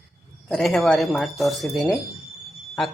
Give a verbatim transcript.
ತರಹೇವಾರಿ ಮಾಡಿ ತೋರಿಸಿದ್ದೀನಿ.